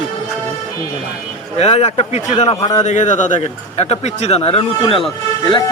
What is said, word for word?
একটা পিচ্ছি দানা ফাটা দেখে দাদা দেখেন, একটা পিচ্ছি দানা, এটা নতুন এলাচ।